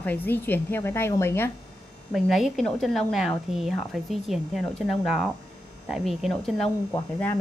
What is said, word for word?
phải di chuyển theo cái tay của mình á. Mình lấy cái nỗ chân lông nào thì họ phải di chuyển theo nỗ chân lông đó. Tại vì cái nỗ chân lông của cái da mình